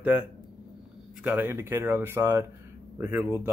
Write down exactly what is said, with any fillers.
that. It's got an indicator on the side. Right here, a little dot.